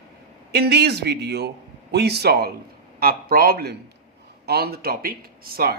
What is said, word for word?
In this video, we solve a problem on the topic soil.